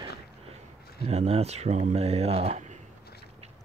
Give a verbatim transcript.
And that's from a uh,